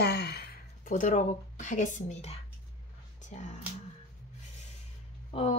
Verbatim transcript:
자, 보도록 하겠습니다. 자, 어,